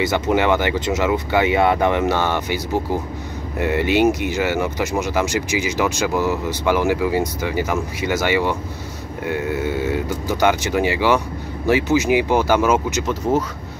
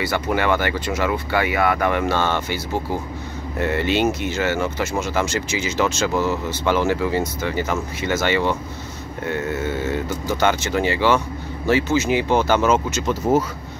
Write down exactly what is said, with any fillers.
Zapłynęła ta jego ciężarówka i ja dałem na Facebooku linki, że no ktoś może tam szybciej gdzieś dotrze, bo spalony był, więc pewnie tam chwilę zajęło dotarcie do niego. No i później po tam roku czy po dwóch